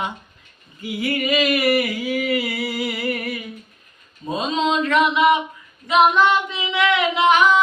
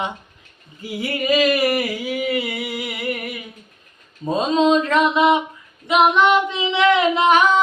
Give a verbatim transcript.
দিলে মন সাদা দানা দিলে না।